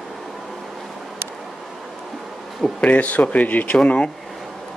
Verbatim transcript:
O preço, acredite ou não,